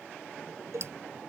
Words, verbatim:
(no speech)